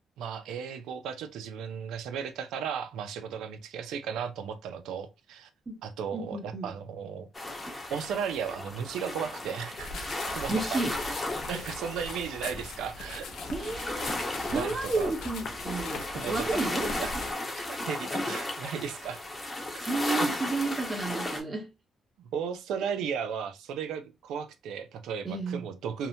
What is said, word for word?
まあ、英語がちょっと自分が喋れたから、まあ仕事が見つけやすいかなと思ったのと、うんあうんと、やっぱあうん。の、オーストラリアはあの虫が怖くて、もうあの、虫。なんかそんなイメージないですか？えー、怖ワニとか、いですね。ワニ。ないとか、ヘビとか、ないですか？そんな自然豊かなんですね。オーストラリアはそれが怖くて、例えばクモ、ええ毒